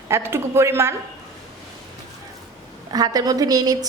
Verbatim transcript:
এতটুকু পরিমাণ হাতের মধ্যে নিয়ে নিচ্ছি।